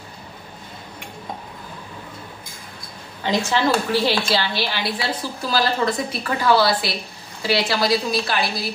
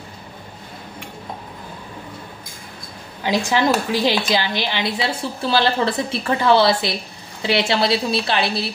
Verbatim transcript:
आणि छान उकळी घ्यायची आहे. आणि जर सूप तुम्हाला थोडंसं तिखट हवं असेल तर याच्यामध्ये तुम्ही काळी मिरी